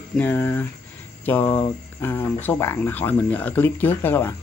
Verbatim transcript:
uh, cho uh, một số bạn hỏi mình ở clip trước đó các bạn.